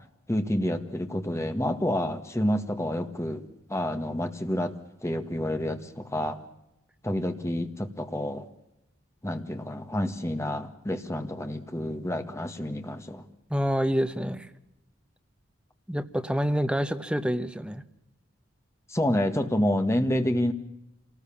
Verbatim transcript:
ルーティンでやってることで、まあ、あとは週末とかはよく、あの、街ブラってよく言われるやつとか、時々ちょっとこう、なんていうのかな、ファンシーなレストランとかに行くぐらいかな、趣味に関しては。ああ、いいですね。やっぱたまにね、外食するといいですよね。そうね、ちょっともう年齢的に